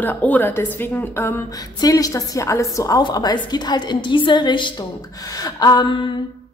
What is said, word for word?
oder oder. Deswegen ähm, zähle ich das hier alles so auf, aber es geht halt in diese Richtung. Ähm,